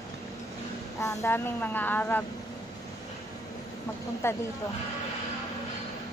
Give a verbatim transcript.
Ang daming mga Arab magpunta dito.